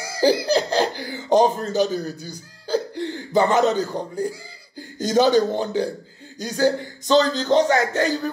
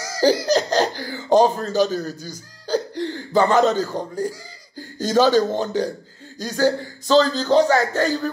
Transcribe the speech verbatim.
Offering don't they reduce. But mother they complain. He don't they want them. He said, so because I tell you